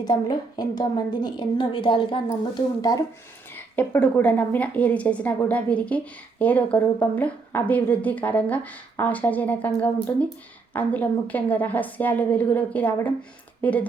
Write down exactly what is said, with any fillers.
జీవితంలో ఎంతోమందిని ఎన్నో విధాలుగా నమ్ముతూ ఉంటారు. ఎప్పుడు కూడా నమ్మిన ఏది చేసినా కూడా వీరికి ఏదో ఒక రూపంలో అభివృద్ధికరంగా ఆశాజనకంగా ఉంటుంది. అందులో ముఖ్యంగా రహస్యాలు వెలుగులోకి రావడం, వీరు